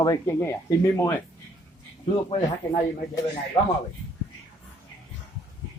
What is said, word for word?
Ve que nghe thì mình mua chưa quay hai cái này mà chế bên này lắm rồi